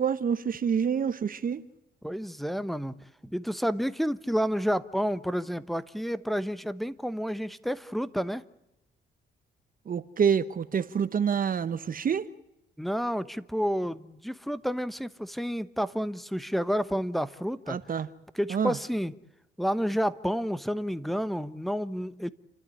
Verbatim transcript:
Gosto de um sushizinho, um sushi. Pois é, mano. E tu sabia que, que lá no Japão, por exemplo, aqui pra gente é bem comum a gente ter fruta, né? O quê? Co- Ter fruta na, no sushi? Não, tipo, de fruta mesmo, sem, sem tá falando de sushi agora, falando da Ah, fruta. tá. Porque, tipo Ah, assim, lá no Japão, se eu não me engano, não.